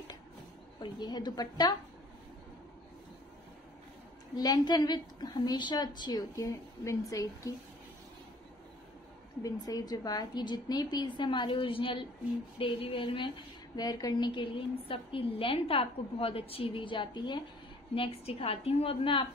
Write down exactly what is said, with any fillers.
और ये है दुपट्टा। लेंथ एंड विड्थ हमेशा अच्छी होती है बिन सईद की। बिन सईद रिवायत, ये जितने पीस है हमारे ओरिजिनल डेली वेयर में वेयर करने के लिए, इन सब की लेंथ आपको बहुत अच्छी दी जाती है। नेक्स्ट दिखाती हूँ अब मैं आप